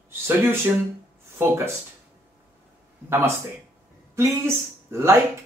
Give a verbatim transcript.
Solution focused. Namaste. Please like,